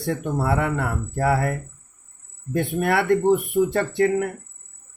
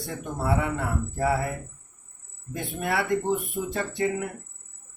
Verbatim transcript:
से तुम्हारा नाम क्या है? विस्मयादिभूत सूचक चिन्ह